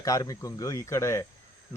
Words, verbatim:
ಕಾರ್ಮಿಕಂಗೂ ಈ ಕಡೆ